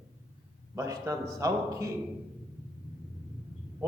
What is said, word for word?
baştan sav ki